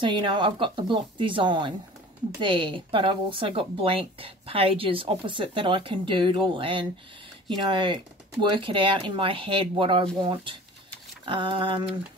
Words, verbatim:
So, you know, I've got the block design there, but I've also got blank pages opposite that I can doodle and, you know, work it out in my head what I want. Um,